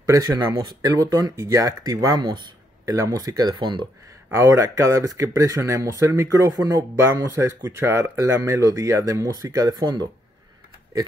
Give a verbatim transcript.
presionamos el botón y ya activamos la música de fondo. Ahora, cada vez que presionemos el micrófono, vamos a escuchar la melodía de música de fondo.